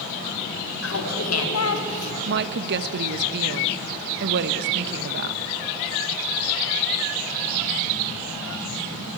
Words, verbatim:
Mike could guess what he was feeling and what he was thinking about.